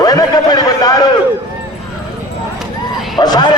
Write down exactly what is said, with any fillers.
వెనకబడి ఉన్నారు.